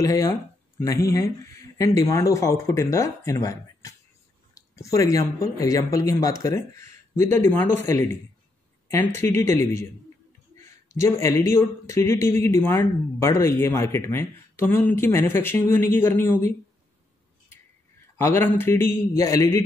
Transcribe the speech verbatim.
है या नहीं है, and demand of output in the environment. For example example की हम बात करें, with the demand of LED and three D television, जब एलईडी और थ्री डी टीवी की डिमांड बढ़ रही है मार्केट में, तो हमें उनकी मैन्युफैक्चरिंग भी उन्हीं की करनी होगी। अगर हम थ्री डी या एलईडी